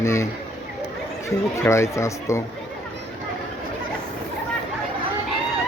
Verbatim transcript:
खेळ खेळायचा असतो.